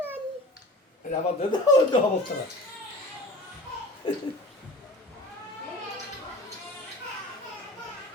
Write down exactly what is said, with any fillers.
আমাদের তো অবস্থা না